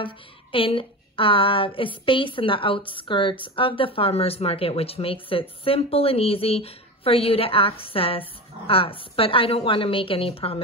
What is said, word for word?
in uh, a space in the outskirts of the farmers market, which makes it simple and easy for you to access us. But I don't want to make any promises.